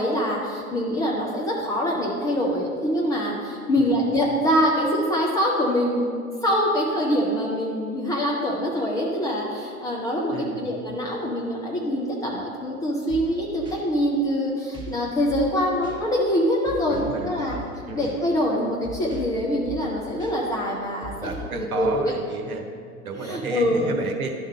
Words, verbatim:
đấy là mình nghĩ là nó sẽ rất khó là để thay đổi. Thế nhưng mà mình lại nhận ra cái sự sai sót của mình sau cái thời điểm mà mình hai mươi lăm tuổi mất rồi ấy. Tức là ờ, nó là một cái thời điểm mà não của mình nó đã định hình tất cả mọi thứ, từ suy nghĩ, từ cách nhìn, từ là thế giới quan, nó, nó định hình hết mất rồi. Tức là để thay đổi được một cái chuyện gì đấy mình nghĩ là nó sẽ rất là dài và sẽ Rất rất phải khó từ từ cách ấy. nghĩ ha. Đúng rồi đó. Thì Ừ. theo bạn đi,